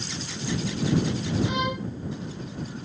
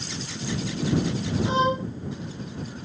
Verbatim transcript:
(no speech)